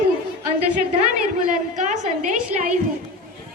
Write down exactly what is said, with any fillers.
अंधश्रद्धा निर्मूलन का संदेश लाई हूँ।